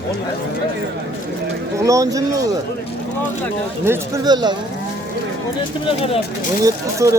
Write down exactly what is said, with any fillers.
Uğlancın mı bu? Neç pul veriladi? on yetti milyon so'rayapti. on yetti so'rayapti.